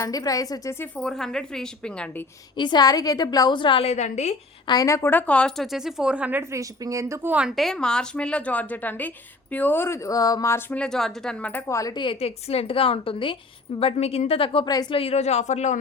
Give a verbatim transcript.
అండి. ప్రైస్ వచ్చేసి four hundred free shipping అండి. ఈ శారీకి అయితే బ్లౌజ్ రాలేదండి, అయినా కూడా కాస్ట్ వచ్చేసి ఫోర్ హండ్రెడ్ ఫ్రీ షిప్పింగ్. ఎందుకు అంటే మార్ష్మెల్లో జార్జెట్ అండి, ప్యూర్ మార్ష్మెల్లో జార్జెట్ అనమాట. క్వాలిటీ అయితే ఎక్సలెంట్గా ఉంటుంది. బట్ మీకు ఇంత తక్కువ ప్రైస్లో ఈరోజు ఆఫర్లో